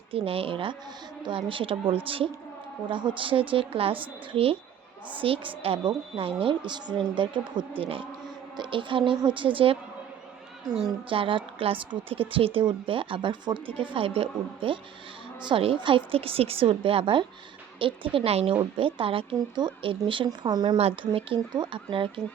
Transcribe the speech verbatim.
কি নেয় এরা, তো আমি সেটা বলছি। ওরা হচ্ছে যে ক্লাস থ্রি সিক্স এবং নাইনের স্টুডেন্টদেরকে ভর্তি নেয়। তো এখানে হচ্ছে যে যারা ক্লাস টু থেকে থ্রিতে উঠবে, আবার ফোর থেকে ফাইভে উঠবে, সরি ফাইভ থেকে সিক্সে উঠবে, আবার এইট থেকে নাইনে উঠবে, তারা কিন্তু এডমিশন ফর্মের মাধ্যমে কিন্তু আপনারা কিন্তু